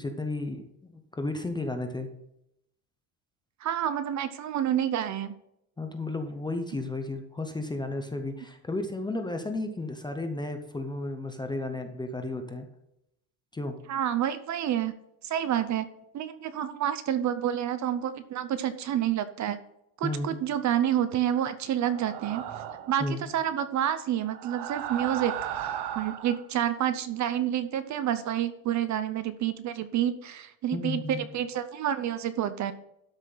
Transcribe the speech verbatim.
जितने भी कबीर सिंह के गाने थे। हाँ, मतलब मैक्सिमम उन्होंने गाए हैं। हाँ, तो मतलब वही चीज़ वही चीज़ बहुत सही से गाने उसमें भी। कबीर सिंह मतलब ऐसा नहीं है कि सारे नए फिल्मों में सारे गाने बेकार ही होते हैं। क्यों? हाँ, वही वही है, सही बात है। लेकिन देखो हम आजकल ब बोले ना तो हमको इतना कुछ अच्छा नहीं लगता है। कुछ-कुछ हम्म। जो गाने होते हैं वो अच्छे लग जाते हैं, बाकी तो हम्म। सारा बकवास ही है मतलब सिर्फ़ म्यूज़िक। और एक चार पाँच लाइन लिख देते हैं बस वही पूरे गाने में रिपीट पे रिपीट, रिपीट पे हम्म। रिपीट चलते हैं और म्यूज़िक होता है।